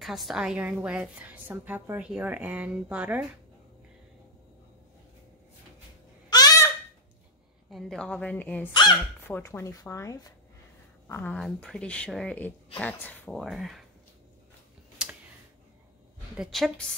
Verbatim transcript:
cast iron with some pepper here and butter. And the oven is at four twenty-five. I'm pretty sure it that's for the chips.